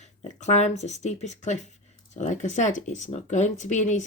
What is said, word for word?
that climbs the steepest cliff. So like I said, it's not going to be an easy